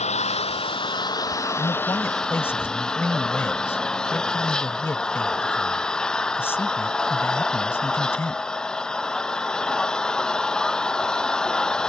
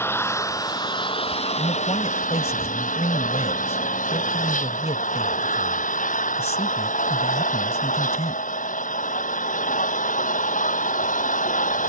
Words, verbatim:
In the quiet places and green ways, there comes a gift back to find, the secret of happiness and content.